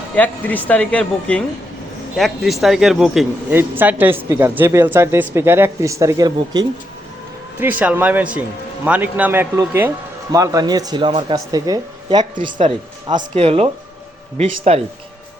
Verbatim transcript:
একত্রিশ তারিখের বুকিং, একত্রিশ তারিখের বুকিং। এই চারটা স্পিকার, জেবিএল চারটা স্পিকার একত্রিশ তারিখের বুকিং। ত্রিশাল ময়মনসিং মানিক নামে এক লোকে মালটা নিয়েছিল আমার কাছ থেকে। একত্রিশ তারিখ, আজকে হলো বিশ তারিখ।